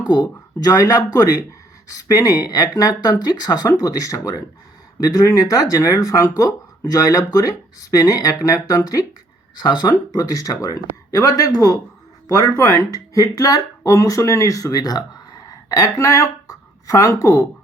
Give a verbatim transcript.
জয়লাভ করে স্পেনে একনায়কতান্ত্রিক শাসন প্রতিষ্ঠা করেন। বিদ্রোহী নেতা জেনারেল ফ্রাঙ্কো জয়লাভ করে স্পেনে একনায়কতান্ত্রিক শাসন প্রতিষ্ঠা করেন। এবার দেখব পরের পয়েন্ট, হিটলার ও মুসোলিনির সুবিধা। একনায়ক ফ্রাঙ্কো